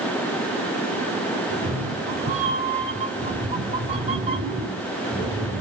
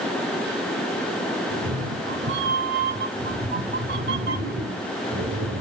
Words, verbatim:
(no speech)